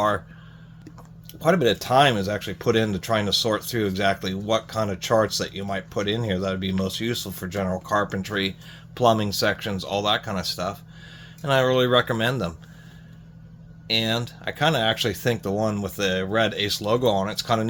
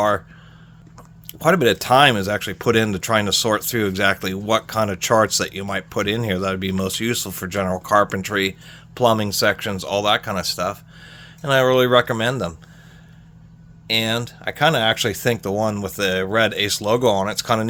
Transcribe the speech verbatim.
are. Quite a bit of time is actually put into trying to sort through exactly what kind of charts that you might put in here that would be most useful for general carpentry, plumbing sections, all that kind of stuff. And I really recommend them. And I kind of actually think the one with the red Ace logo on it's kind of